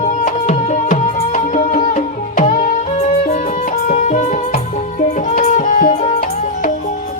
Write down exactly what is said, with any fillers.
(no speech)